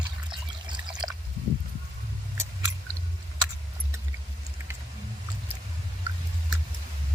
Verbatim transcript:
(no speech)